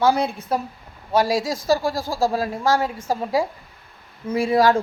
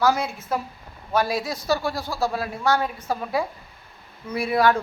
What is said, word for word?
మామయ్యకి ఇస్తాం, వాళ్ళు అయితే ఇస్తారు కొంచెం సొంత బలండి, మామయ్యకి ఇస్తామంటే మీరు అడుగు